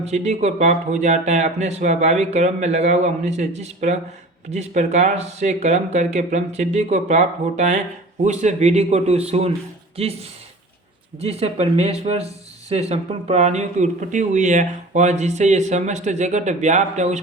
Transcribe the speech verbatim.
चिड़ी को प्राप्त हो जाता है। अपने स्वाभाविक कर्म में लगा हुआ मनुष्य जिस पर जिस प्रकार से कर्म करके ब्रह्म सिद्धि को प्राप्त होता है उस विधि को तू सुन, जिस जिससे परमेश्वर से संपूर्ण प्राणियों की उत्पत्ति हुई है और जिससे ये समस्त जगत व्याप्त है, उस